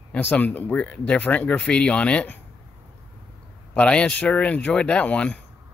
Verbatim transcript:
and some weird, different graffiti on it. But I sure enjoyed that one.